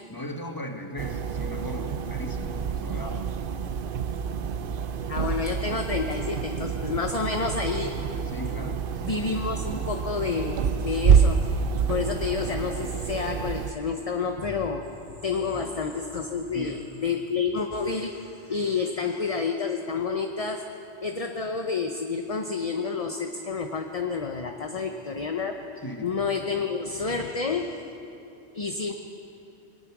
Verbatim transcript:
No, yo tengo cuarenta y tres, sí me acuerdo, carísimo, sobrado. Ah, bueno, yo tengo treinta y siete, entonces pues más o menos ahí sí, claro. Vivimos un poco de, de eso. Por eso te digo, o sea, no sé si sea coleccionista o no, pero tengo bastantes cosas de, de Playmobil y están cuidaditas, están bonitas. He tratado de seguir consiguiendo los sets que me faltan de lo de la casa victoriana. Sí. No he tenido suerte y sí.